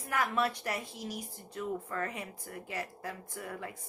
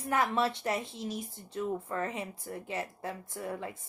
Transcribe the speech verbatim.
not much that he needs to do for him to get them to like